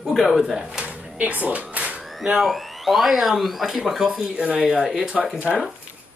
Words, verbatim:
We'll go with that. Excellent. Now, I um I keep my coffee in a uh, airtight container.